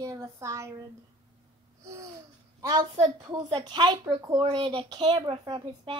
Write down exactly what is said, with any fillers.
Hear the siren. Alfred pulls a tape recorder and a camera from his bag.